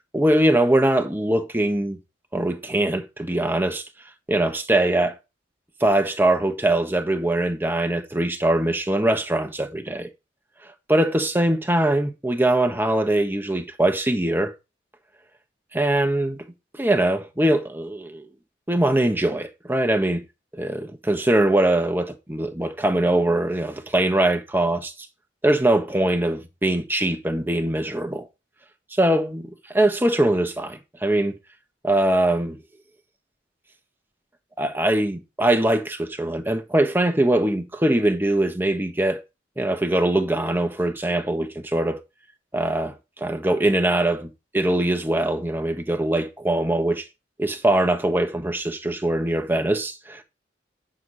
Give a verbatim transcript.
Well, you know, we're not looking or we can't, to be honest, you know, stay at five-star hotels everywhere and dine at three-star Michelin restaurants every day. But at the same time, we go on holiday usually twice a year, and you know, we uh, we want to enjoy it, right? I mean, uh, considering what uh what the, what coming over, you know, the plane ride costs, there's no point of being cheap and being miserable. So uh, Switzerland is fine. I mean, um, I, I I like Switzerland, and quite frankly, what we could even do is maybe get, you know, if we go to Lugano, for example, we can sort of uh, kind of go in and out of Italy as well. You know, maybe go to Lake Como, which is far enough away from her sisters who are near Venice.